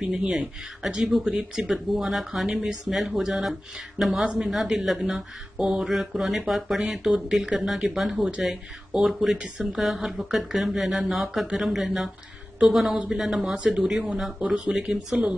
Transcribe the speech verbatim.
भी नहीं आई। अजीब व गरीब सी बदबू आना, खाने में स्मेल हो जाना, नमाज में ना दिल लगना और कुरान पाक पढ़ें तो दिल करना कि बंद हो जाए और पूरे जिस्म का हर वक्त गर्म रहना, नाक का गर्म रहना, तौबा नाउज़ बिल्लाह, नमाज से दूरी होना और रसूल करीम सल्लल्लाहु